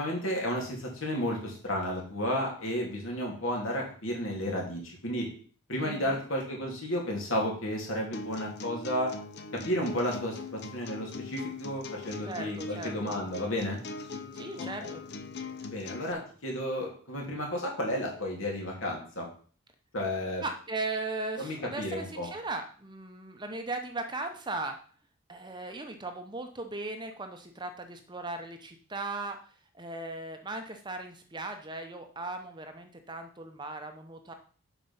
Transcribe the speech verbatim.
Veramente è una sensazione molto strana la tua e bisogna un po' andare a capirne le radici. Quindi, prima di darti qualche consiglio, pensavo che sarebbe buona cosa capire un po' la tua situazione nello specifico facendoti Certo, qualche certo. domanda, va bene? Sì, certo. Bene, allora ti chiedo come prima cosa qual è la tua idea di vacanza? Cioè, Ma, ehm, fammi s ad capire essere un po'. sincera, mhmm, la mia idea di vacanza, ehm, io mi trovo molto bene quando si tratta di esplorare le città, ehm, ma anche stare in spiaggia, eh. Io amo veramente tanto il mare, amo nuotare